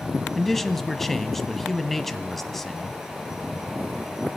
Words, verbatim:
Conditions were changed, but human nature was the same.